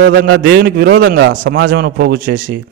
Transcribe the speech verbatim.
విరోధంగా దేవునికి విరోధంగా సమాజమును పోగు చేసి